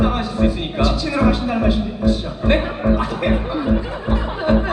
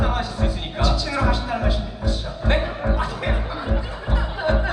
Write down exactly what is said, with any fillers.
나가실 수 있으니까 직진으로 가신다는 말씀이시죠? 네? 아, 뭐야?